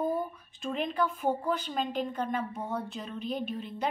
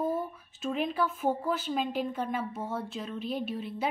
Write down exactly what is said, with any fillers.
तो स्टूडेंट का focus maintain करना बहुत ज़रूरी है ड्यूरिंग द